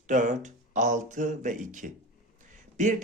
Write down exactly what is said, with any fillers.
dört, altı ve iki. Bir